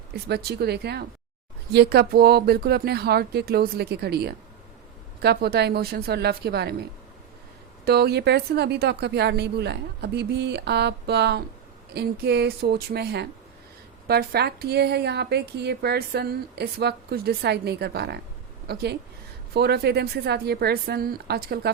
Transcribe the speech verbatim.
इस बच्ची को देख रहे हैं आप, ये कप वो बिल्कुल अपने हार्ट के क्लोज लेके खड़ी है। कप होता है इमोशंस और लव के बारे में। तो ये पर्सन अभी तो आपका प्यार नहीं भूला है, अभी भी आप आ, इनके सोच में हैं, पर फैक्ट ये है यहाँ पे कि ये पर्सन इस वक्त कुछ डिसाइड नहीं कर पा रहा है। ओके, फोर ऑफ एडम्स के साथ ये पर्सन आजकल का